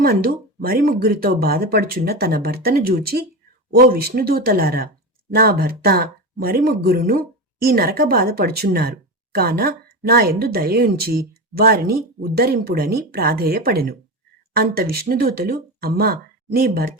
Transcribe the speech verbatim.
మందు మరి ముగ్గురితో బాధపడుచున్న తన భర్తను జూచి, ఓ విష్ణుదూతలారా, నా భర్త మరి ముగ్గురును ఈ నరక బాధపడుచున్నారు, కాన నా యందు దయయుంచి వారిని ఉద్ధరింపుడని ప్రాధేయపడెను. అంత విష్ణుదూతలు, అమ్మా, నీ భర్త